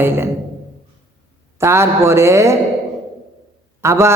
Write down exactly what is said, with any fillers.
এলেন। তারপরে আবার